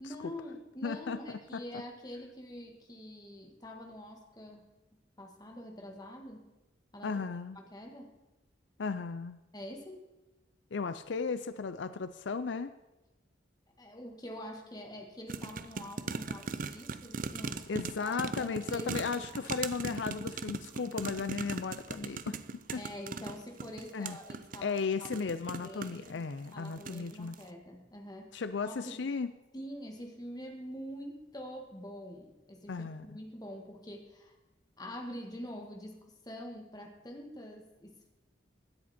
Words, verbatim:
Desculpa. Não, não, é que é aquele que, que tava no Oscar passado, retrasado, a Laranja de Aham, Queda. aham. É esse? Eu acho que é esse a, tra- a tradução, né? É, o que eu acho que é, é que ele tava no alto, nos altos vícios, no, Exatamente, exatamente. ele, Acho que eu falei o nome errado do filme, desculpa, mas a minha memória tá meio. é, então se for esse, da- ele estava É nos esse altos mesmo, Anatomia. vícios, É, Anatomia Anatomia de de uma uma. Queda. Aham. Chegou a Nossa, assistir? sim, esse filme é muito bom. Esse filme é Aham, muito bom, porque abre de novo discussão para tantas